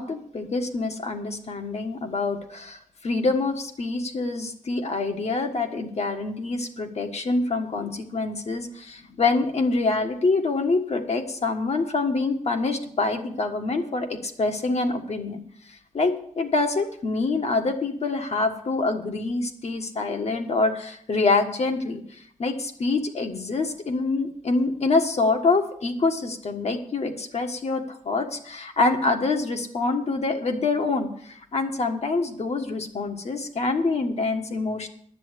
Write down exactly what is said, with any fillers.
The biggest misunderstanding about freedom of speech is the idea that it guarantees protection from consequences, when in reality, it only protects someone from being punished by the government for expressing an opinion. Like, it doesn't mean other people have to agree, stay silent, or react gently. Like, speech exists in, in, in a sort of ecosystem. Like, you express your thoughts and others respond to their with their own, and sometimes those responses can be intense, emotional,